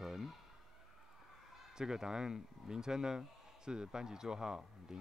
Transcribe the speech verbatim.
成。这个档案名称呢是班级座号零